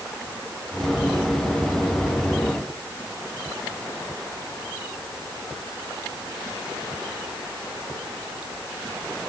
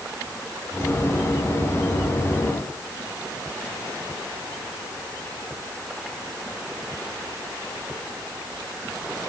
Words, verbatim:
(no speech)